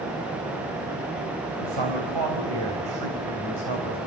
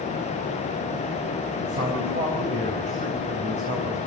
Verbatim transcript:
Same calma verde,